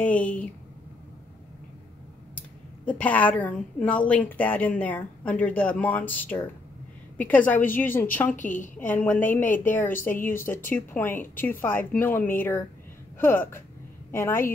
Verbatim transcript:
a the pattern, and I'll link that in there under the Monster, because I was using Chunky, and when they made theirs they used a two point two five millimeter hook, and I